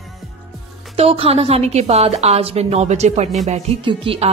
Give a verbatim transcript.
तो खाना खाने के बाद आज मैं नौ बजे पढ़ने बैठी, क्योंकि